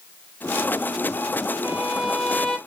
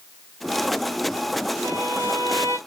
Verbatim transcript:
(no speech)